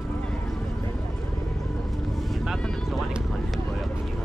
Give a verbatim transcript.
따뜻한 데 들어가니까 더 있을 거예요, 분위기가.